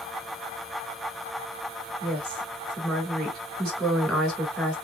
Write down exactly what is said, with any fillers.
Yes, said Marguerite, whose glowing eyes were fast